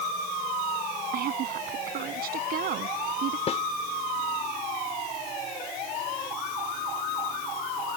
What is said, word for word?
I have not the courage to go. Either